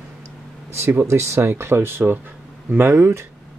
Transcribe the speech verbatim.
see what they say close up. Mode